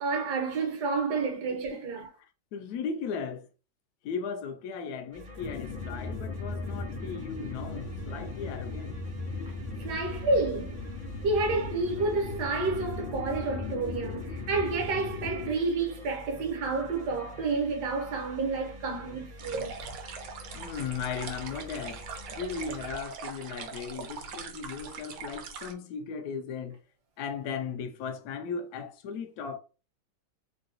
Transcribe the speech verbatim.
on Arjun from the literature club. Ridiculous. He was okay, I admit he had style, but was not he, you know, slightly arrogant. Slightly. He had an ego the size of the college auditorium, and yet I spent three weeks practicing how to talk to him without sounding like a complete fool. Hmm, I remember that. You rehearsed in the library, whispering to yourself like some secret agent, and then the first time you actually talked,